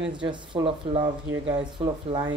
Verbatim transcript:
It's just full of love here, guys, full of life.